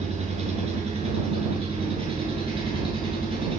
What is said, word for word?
(no speech)